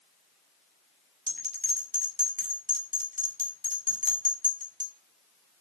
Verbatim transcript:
(no speech)